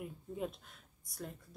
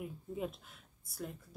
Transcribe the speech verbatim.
You get it's like